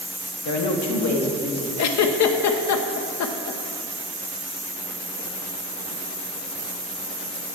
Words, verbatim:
There are no two ways of doing it.